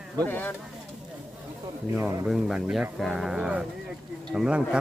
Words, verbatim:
ย่องเบิ่งบรรยากาศกำลัง